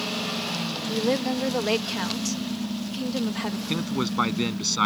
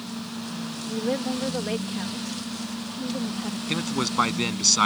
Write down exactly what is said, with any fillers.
We lived under the lake count. Kingdom of Heaven. Kenneth was by then decided.